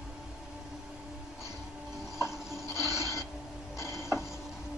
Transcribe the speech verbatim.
(no speech)